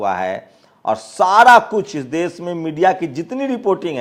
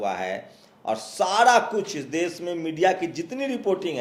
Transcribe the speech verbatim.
हुआ है और सारा कुछ इस देश में मीडिया की जितनी रिपोर्टिंग है